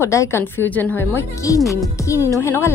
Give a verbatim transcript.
সদায় কনফিউজন হয় মই কি নিম কি নিনো হেনকা